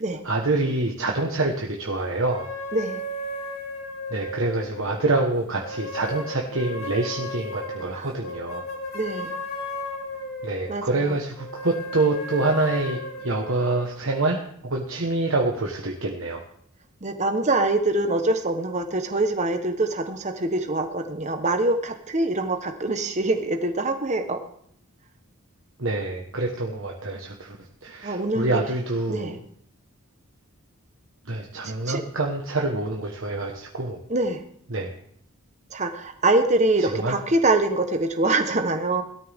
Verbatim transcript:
네. 아들이 자동차를 되게 좋아해요. 네. 네, 그래가지고 아들하고 같이 자동차 게임, 레이싱 게임 같은 걸 하거든요. 네. 네, 맞아요. 그래가지고 그것도 또 하나의 여가 생활 혹은 취미라고 볼 수도 있겠네요. 네, 남자 아이들은 어쩔 수 없는 것 같아요. 저희 집 아이들도 자동차 되게 좋아하거든요. 마리오 카트 이런 거 가끔씩 애들도 하고 해요. 네, 그랬던 것 같아요. 저도 아, 오늘 우리 근데, 아들도 네. 네, 지- 지- 장난감 차를 모으는 걸 좋아해가지고 네. 네, 자, 아이들이 이렇게 지금 한 바퀴 달린 거 되게 좋아하잖아요.